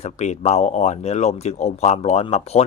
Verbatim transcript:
สปีดเบาอ่อนเนื้อลมจึงอมความร้อนมาพ่น